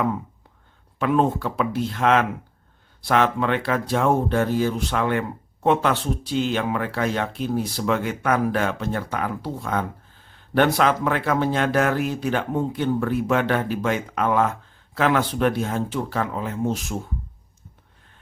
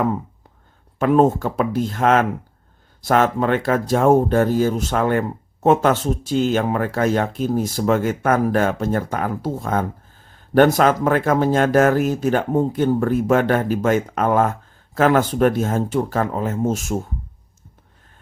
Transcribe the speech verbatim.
penuh kepedihan saat mereka jauh dari Yerusalem, kota suci yang mereka yakini sebagai tanda penyertaan Tuhan. Dan saat mereka menyadari tidak mungkin beribadah di bait Allah karena sudah dihancurkan oleh musuh.